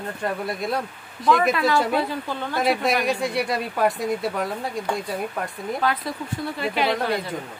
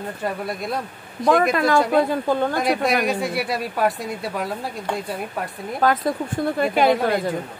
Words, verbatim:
আমরা ট্রাভেলে গেলাম সেক্ষেত্রে আমি প্রয়োজন পড়লো না, দেখা গেছে যেটা আমি পার্সে নিতে পারলাম না, কিন্তু এটা আমি পার্সে নিয়ে পার্সে খুব সুন্দর করে ক্যারি করার জন্য